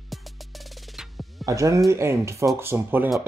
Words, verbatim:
I generally aim to focus on pulling up